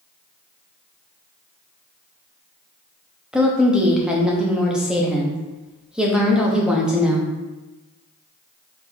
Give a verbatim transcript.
Philip indeed had nothing more to say to him. He had learned all he wanted to know.